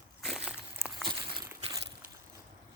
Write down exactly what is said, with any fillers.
(no speech)